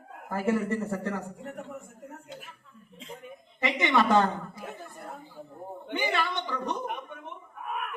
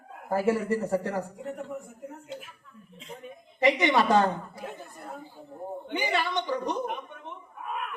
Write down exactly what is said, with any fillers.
काय केलं ते सत्यनाश काही काही माता मी राम प्रभू